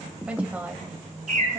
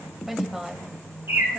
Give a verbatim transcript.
twenty-five.